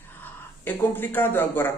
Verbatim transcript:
É complicado agora